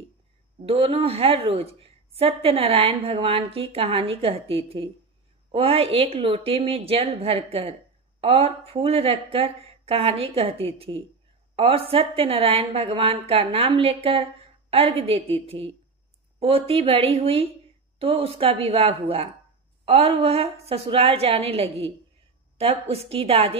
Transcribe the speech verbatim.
दोनों हर रोज सत्यनारायण भगवान की कहानी कहते थे। वह एक लोटे में जल भरकर और फूल रखकर कहानी कहती थी और सत्यनारायण भगवान का नाम लेकर अर्घ देती थी। पोती बड़ी हुई तो उसका विवाह हुआ और वह ससुराल जाने लगी। तब उसकी दादी